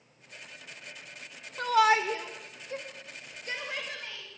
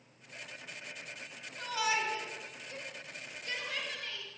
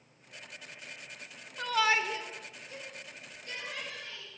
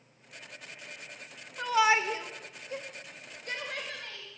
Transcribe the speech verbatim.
Who are you? Get, get away from me!